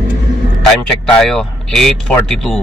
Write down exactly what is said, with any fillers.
Time check tayo, eight forty-two.